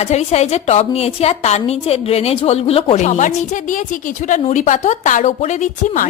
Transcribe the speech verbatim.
মাঝারি সাইজের টব নিয়েছি আর তার নিচে ড্রেনেজ হোল গুলো করে সবার নিচে দিয়েছি কিছুটা নুড়ি পাথর, তার উপরে দিচ্ছি মাটি।